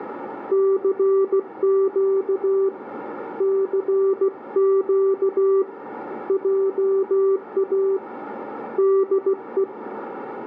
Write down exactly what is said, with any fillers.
(no speech)